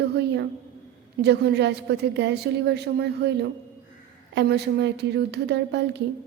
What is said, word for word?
হইয়া যখন রাজপথে গ্যাস জ্বলিবার সময় হইল, এমন সময় একটি রুদ্ধদ্বার পালকি